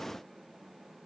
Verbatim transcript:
(no speech)